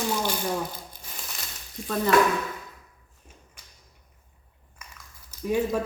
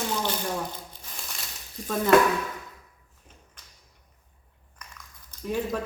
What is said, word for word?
мало взяла. Типа мята. Есть батон.